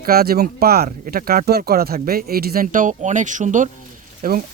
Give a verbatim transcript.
কাজ এবং পার এটা কাটওয়ার্ক করা থাকবে। এই ডিজাইনটাও অনেক সুন্দর এবং